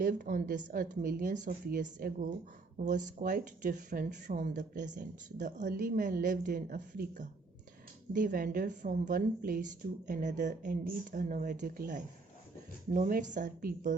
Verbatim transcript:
lived on this earth millions of years ago was quite different from the present. The early men lived in Africa. They wandered from one place to another and lead a nomadic life. Nomads are people